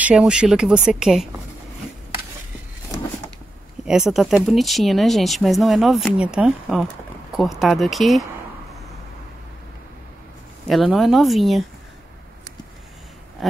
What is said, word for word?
Achei a mochila que você quer. Essa tá até bonitinha, né, gente? Mas não é novinha, tá? Ó, cortado aqui. Ela não é novinha.